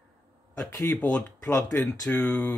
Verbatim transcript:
a keyboard plugged into